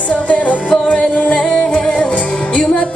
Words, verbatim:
in a foreign land. You might